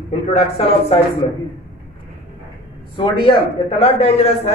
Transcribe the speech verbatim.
introduction of science में sodium इतना dangerous है